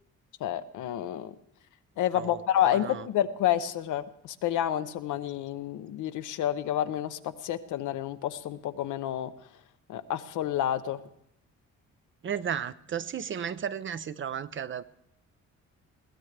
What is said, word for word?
Cioè, mm, eh, vabbè, però è infatti per questo, cioè, speriamo insomma di, di riuscire a ricavarmi uno spazietto e andare in un posto un poco meno eh, affollato. Esatto, sì, sì, ma in Sardegna si trova anche ad